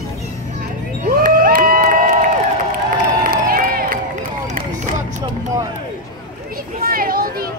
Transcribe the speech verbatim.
Such a mark. Be quiet, oldie.